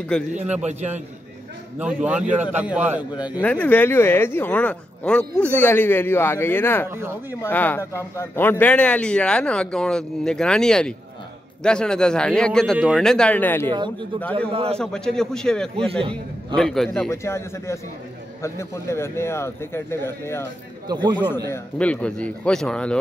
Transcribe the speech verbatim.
ਇਹਨਾਂ ਬੱਚਿਆਂ नौजवान जरा तकवा नहीं नहीं वैल्यू है जी हुण हुण कुर्सी वाली वैल्यू आ गई है ना हुण बहने वाली जरा है ना हुण निगरानी वाली दसने दस हाली अगे तो दौड़ने दौड़ने वाली है बच्चे दी खुशी है बिल्कुल जी बच्चे जैसे असि फलने फूलने बैठने या खेलने बैठने या तो खुश होने बिल्कुल जी खुश होना।